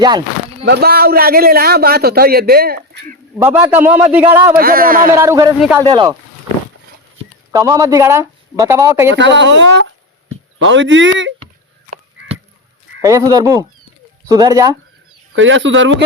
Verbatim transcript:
यार बाबा और आगे ले ला बात होता ये दे बाबा कमवा मत दिगाड़ा वैसे भी हमारा मेरा रू घर से निकाल दे लो कमवा मत दिगाड़ा बताओ कहिए सुधर बाबूजी कहिए सुधरबू सुधर जा कहिए सुधरबू